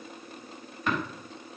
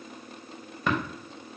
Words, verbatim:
(no speech)